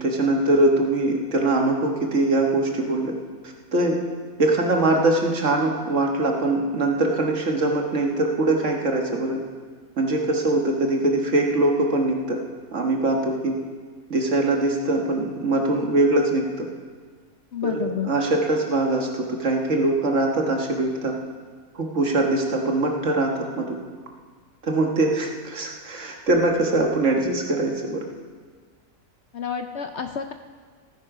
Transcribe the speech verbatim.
त्याच्यानंतर तुम्ही त्याला अनुभव किती ह्या गोष्टी बोलल्या. तर एखादा मार्गदर्शन छान वाटला, पण नंतर कनेक्शन जमत नाही, तर पुढे काय करायचं बरं? म्हणजे कसं होतं कधी-कधी फेक लोकं पण निघतात. आम्ही पाहतो की दिसायला दिसतं, पण मधून वेगळंच निघतं. तर बरोबर. अशातलाच भाग असतो. तर काही-काही लोकं राहतात असे भेटतात. खूप हुशार दिसतात, पण मठ्ठ राहतात मधून. तर मग ते कसं त्यांना कसं आपण ॲडजस्ट करायचं बरं? मला वाटतं असं